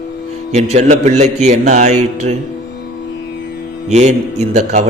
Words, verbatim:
என் செல்ல பிள்ளைக்கு என்ன ஆயிற்று? ஏன் இந்த கவலை?